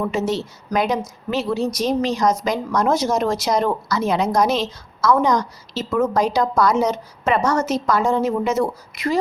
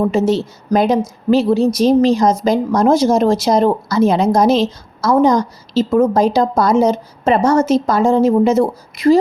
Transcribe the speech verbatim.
ఉంటుంది. మేడం, మీ గురించి మీ హస్బెండ్ మనోజ్ గారు వచ్చారు అని అనగానే, అవునా, ఇప్పుడు బయట పార్లర్ ప్రభావతి పార్లర్ అని ఉండదు, క్యూ